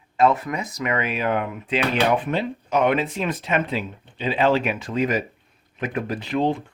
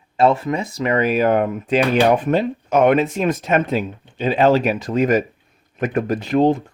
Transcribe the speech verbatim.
Elfmas, marry um, Danny Elfman. Oh, and it seems tempting and elegant to leave it like the bejeweled